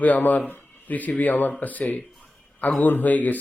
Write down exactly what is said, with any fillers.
আমার পৃথিবী আমার কাছে আগুন হয়ে গেছে।